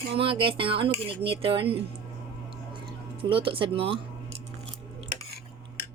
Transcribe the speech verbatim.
Mo mga guys, nangaon mo ginignitron. Luto sad mo.